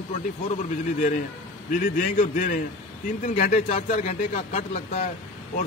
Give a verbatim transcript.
Twenty four over बिजली दे रहे हैं, बिजली देंगे और दे रहे हैं। तीन तीन घंटे चार चार घंटे का कट लगता है और